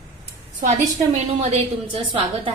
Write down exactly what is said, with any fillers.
स्वादिष्ट मेनू मध्ये तुमचं स्वागत आहे।